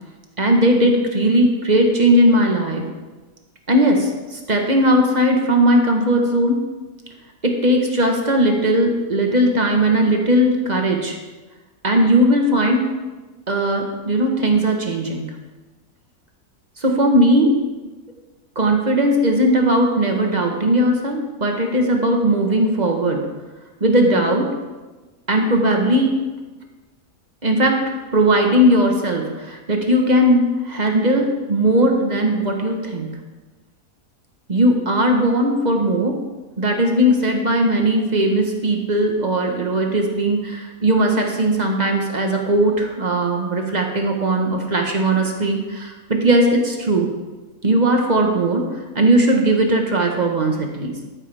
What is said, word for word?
and they did really great change in my life. And yes, stepping outside from my comfort zone, it takes just a little little time and a little courage, and you will find uh, you know things are changing. So for me, confidence isn't about never doubting yourself, but it is about moving forward with the doubt, and probably, in fact, providing yourself that you can handle more than what you think. You are born for more. That is being said by many famous people, or you know, it is being, you must have seen sometimes as a quote uh, reflecting upon or flashing on a screen. But yes, it's true. You are for more, and you should give it a try for once at least.